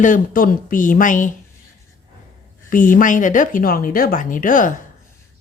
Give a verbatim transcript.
เริ่มต้นปีใหม่ปีใหม่เด้อพี่น้องนี่เด้อบาดนี้เด้อ